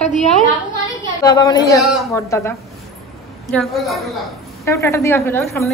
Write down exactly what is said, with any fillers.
दिया बाबा मैंने बड़ दादा जाओ टाटा दिया फिर सामने